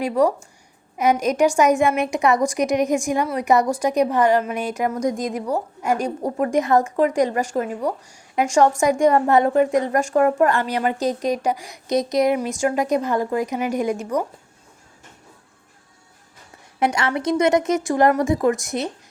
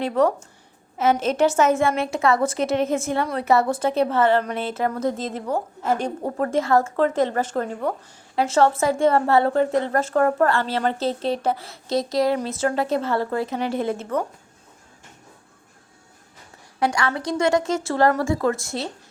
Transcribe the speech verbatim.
নিব। অ্যান্ড এটার সাইজে আমি একটা কাগজ কেটে রেখেছিলাম, ওই কাগজটাকে মানে এটার মধ্যে দিয়ে দিব। অ্যান্ড উপর দিয়ে হালকা করে তেল ব্রাশ করে নিব। অ্যান্ড সব সাইড দিয়ে ভালো করে তেল ব্রাশ করার পর আমি আমার কেকেরটা কেকের মিশ্রণটাকে ভালো করে এখানে ঢেলে দিব। অ্যান্ড আমি কিন্তু এটাকে চুলার মধ্যে করছি,